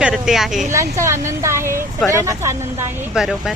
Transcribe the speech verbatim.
करते आहे. मुलांचा आनंद आहे, सगळ्यांनाच आनंद आहे. बरोबर.